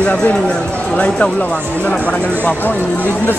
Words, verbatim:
அப்படியே நீங்கள் லைட்டாக உள்ளே வாங்க, என்னென்ன படங்கள் பார்ப்போம். இந்த இந்த